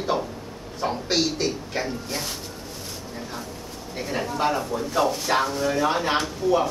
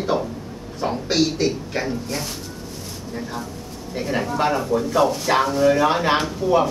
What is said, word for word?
ตกสองปีติดกันอย่างเงี้ยนะครับในขณะที่บ้านเราฝนตกจังเลยเนาะน้ำท่วม